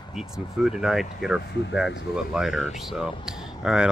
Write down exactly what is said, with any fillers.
eat some food tonight to get our food bags a little bit lighter. So, all right.